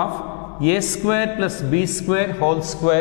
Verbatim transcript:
of a square plus b square whole square